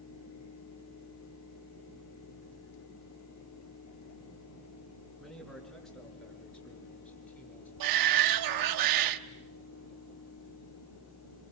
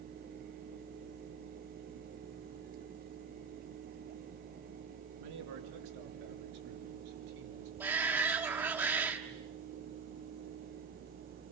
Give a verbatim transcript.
Many of our textile fabrics were used in teams.